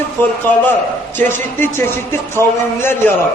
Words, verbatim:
Fırkalar, çeşitli çeşitli kavimler yarattı.